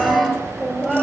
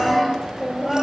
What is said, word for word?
(no speech)